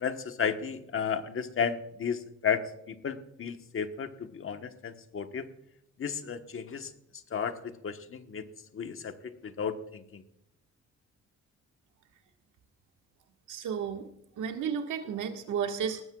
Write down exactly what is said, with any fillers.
When society uh, understands these facts, people feel safer to be honest and supportive. This uh, changes starts with questioning myths we accept it without thinking. So, when we look at myths versus